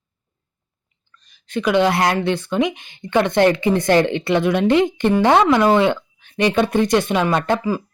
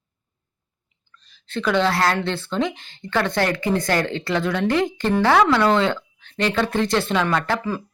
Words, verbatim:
So ఇక్కడ hand తీసుకొని ఇక్కడ సైడ్ కింది సైడ్ ఇట్లా చూడండి, కింద మనం నేను ఇక్కడ త్రీ చేస్తున్నాను అనమాట.